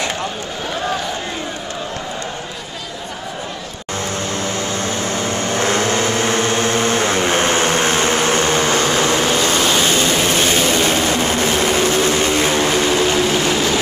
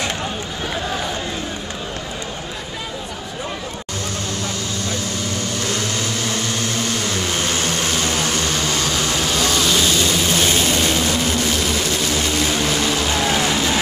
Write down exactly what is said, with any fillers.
(no speech)